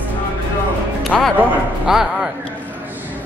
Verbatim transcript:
All right, bro. All right, all right.